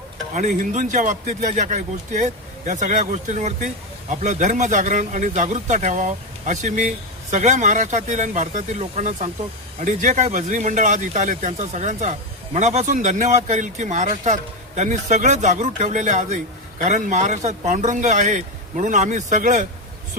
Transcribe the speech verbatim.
आणि हिंदूंच्या बाबतीतल्या ज्या काही गोष्टी आहेत या सगळ्या गोष्टींवरती आपलं धर्म जागरण आणि जागरूकता ठेवावं अशी मी सगळ्या महाराष्ट्रातील आणि भारतातील लोकांना सांगतो. आणि जे काही भजनी मंडळ आज इथं आले त्यांचा सगळ्यांचा मनापासून धन्यवाद करेल की महाराष्ट्रात त्यांनी सगळं जागरूक ठेवलेले आजही. कारण महाराष्ट्रात पांडुरंग आहे म्हणून आम्ही सगळं